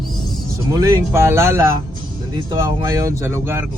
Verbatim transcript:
So muling paalala, nandito ako ngayon sa lugar